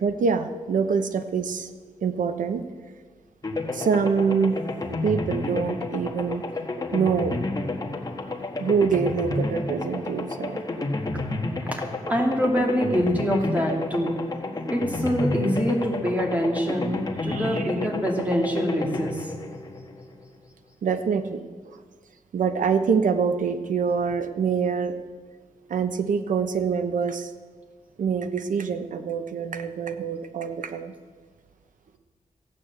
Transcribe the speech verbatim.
But yeah, local stuff is important. Some people don't even know who their local representatives are. I'm probably guilty of that too. It's uh, easier to pay attention to the bigger presidential races. Definitely. But I think about it, your mayor and city council members make decision about your neighborhood all the time.